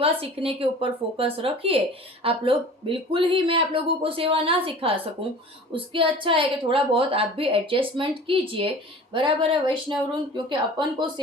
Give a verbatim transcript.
सेवा सीखने के ऊपर फोकस रखिए। आप लोग बिल्कुल ही मैं आप लोगों को सेवा ना सिखा सकूं, उसके अच्छा है कि थोड़ा बहुत आप भी एडजस्टमेंट कीजिए, बराबर है वैष्णव वृंद, क्योंकि अपन को